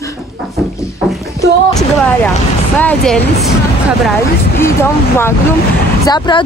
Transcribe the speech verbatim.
То, говоря, мы оделись, собрались и идем в Магнум за продуктами.